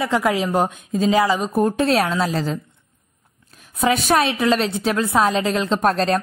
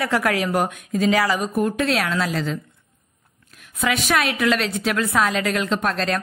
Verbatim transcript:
ഒക്കെ കഴിയുമ്പോൾ ഇതിന്റെ അളവ് കൂട്ടുകയാണ് നല്ലത്. ഫ്രഷ് ആയിട്ടുള്ള വെജിറ്റബിൾ സാലഡുകൾക്ക് പകരം